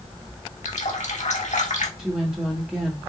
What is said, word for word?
She went on again.